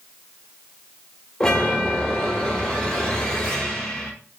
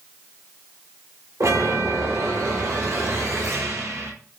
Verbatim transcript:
(no speech)